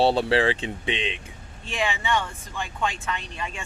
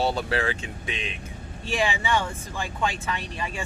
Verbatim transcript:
All American big. Yeah, no, it's like quite tiny. I guess